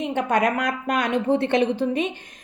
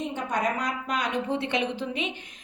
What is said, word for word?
ఇంకా పరమాత్మ అనుభూతి కలుగుతుంది.